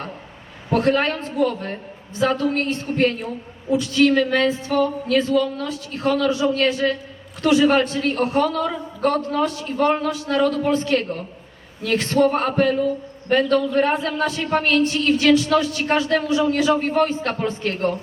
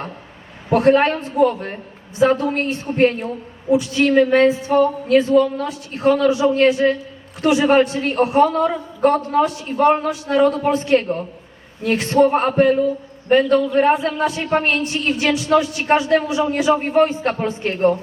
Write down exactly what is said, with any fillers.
Pochylając głowy w zadumie i skupieniu, uczcijmy męstwo, niezłomność i honor żołnierzy, którzy walczyli o honor, godność i wolność narodu polskiego. Niech słowa apelu będą wyrazem naszej pamięci i wdzięczności każdemu żołnierzowi Wojska Polskiego.